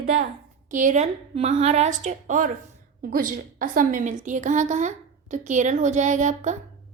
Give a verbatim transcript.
केरल, महाराष्ट्र और गुजरात, असम में मिलती है। कहाँ कहाँ? तो केरल हो जाएगा आपका,